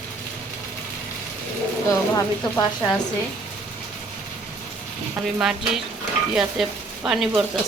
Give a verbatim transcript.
তো ভাবি তো পাশে আছে, আমি মাটির ইয়াতে পানি ভরতেছি।